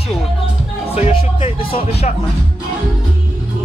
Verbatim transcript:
So you should take this out the shop, man.